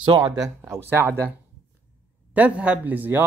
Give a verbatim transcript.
سعدة أو سعدة تذهب لزيارة